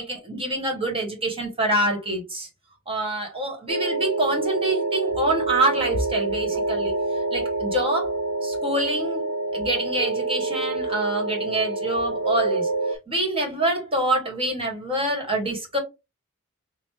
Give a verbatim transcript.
giving a good education for our kids. Uh, or we will be concentrating on our lifestyle basically, like job, schooling, getting a education, uh, getting a job, all this. We never thought, we never uh, discussed